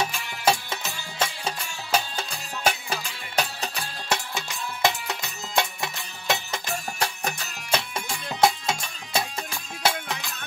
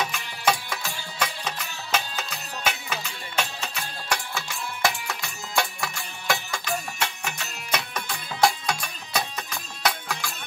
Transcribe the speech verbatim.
(no speech)